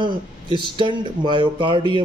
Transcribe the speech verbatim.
stunned myocardium